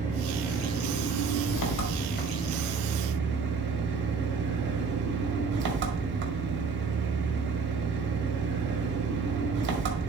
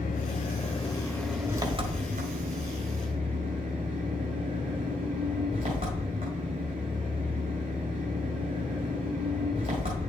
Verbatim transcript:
(no speech)